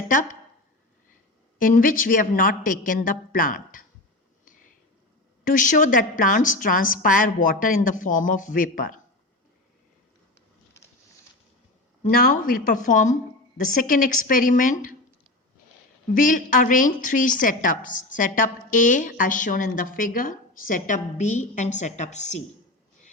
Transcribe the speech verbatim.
setup in which we have not taken the plant. To show that plants transpire water in the form of vapor. Now we'll perform the second experiment. We'll arrange three setups. Setup A as shown in the figure, setup B and setup C.